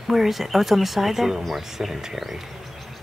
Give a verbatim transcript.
Where is it? Oh, it's on the side it's there? It's a little more sedentary.